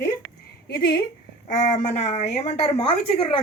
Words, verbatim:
ఇది మన ఏమంటారు మావి చిగురు